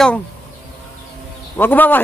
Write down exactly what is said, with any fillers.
Magbabay.